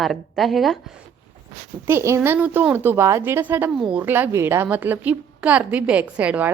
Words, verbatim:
ਮਾਰ ਦਿੱਤਾ ਹੈਗਾ। ਤੇ ਇਹਨਾਂ ਨੂੰ ਧੋਣ ਤੋਂ ਬਾਅਦ ਜਿਹੜਾ ਸਾਡਾ ਮੂਹਰਲਾ ਵਿਹੜਾ ਮਤਲਬ ਕਿ ਘਰ ਦੀ ਬੈਕ ਸਾਈਡ ਵਾਲਾ